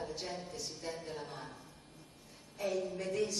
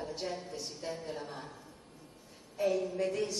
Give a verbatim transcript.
alla gente si tende la mano, è il medesimo